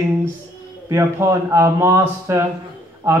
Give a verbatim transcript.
Be upon our Master, our